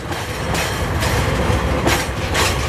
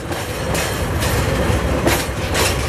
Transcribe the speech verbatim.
(no speech)